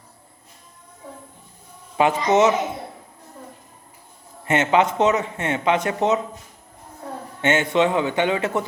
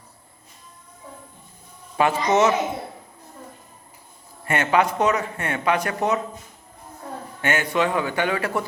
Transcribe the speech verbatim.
পাঁচ পর, হ্যাঁ পাঁচ পর, হ্যাঁ পাঁচে পর, হ্যাঁ ছয় হবে, তাহলে ওইটা কত